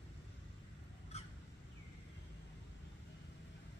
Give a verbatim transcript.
(no speech)